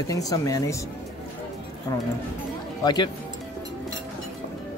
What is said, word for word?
I think some mayonnaise. I don't know. Like it?